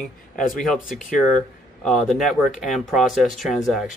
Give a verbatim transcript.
as we help secure uh, the network and process transactions.